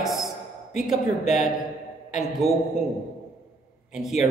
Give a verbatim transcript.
pick up your bed and go home. And he